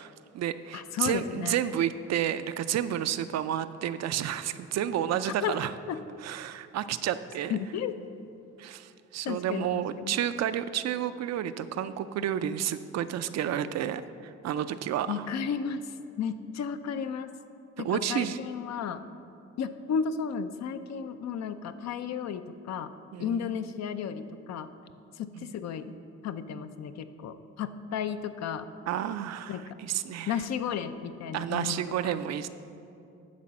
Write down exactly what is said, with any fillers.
で、そうですね。全部行って、なんか全部のスーパー回ってみたいしたんですけど、全部同じだから飽きちゃって。そうで確かにも中華料、中国料理と韓国料理にすっごい助けられて、あの時は。わかります。めっちゃわかります。て美か味しいし。最近は、いや、ほんとそうなんです。最近もうなんかタイ料理とか、インドネシア料理とか、そっちすごい食べてますね、結構。パッタイとか、なんああ、か、いいっすね。ナシゴレンみたいなあ、ナシのも、ゴレンもいいっす。